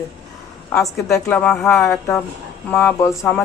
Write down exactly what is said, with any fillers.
আজকে দেখলাম আহা একটা মা বলছে আমার